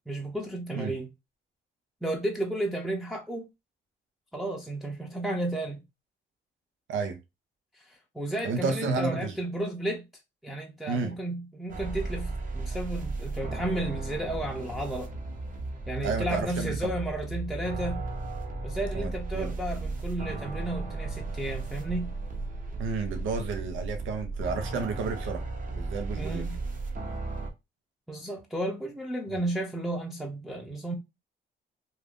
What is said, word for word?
مش بكتر مم. التمارين. لو اديت لكل تمرين حقه خلاص انت مش محتاج حاجة تاني. ايوه. طب وزائد انت كمان انت اصلا، انا لو كنت لعبت البرو سبليت يعني انت امم ممكن ممكن تتلف بسبب انت بتحمل زيادة قوي على العضلة. يعني ايوه، ما بتلعب تعرفش نفس تعمل الزاوية صح. مرتين تلاتة، وزائد اللي انت بتقعد بقى بين كل تمرينة والتانية ست ايام، فاهمني؟ امم بتبوظ الالياف كمان، ما تعرفش تعمل ريكفري بسرعه، ازاي البوش بول ليج. امم بالظبط. هو البوش بول ليج انا شايف اللي هو انسب نظام.